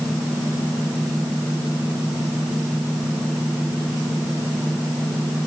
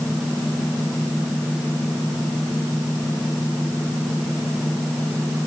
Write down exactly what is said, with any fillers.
(no speech)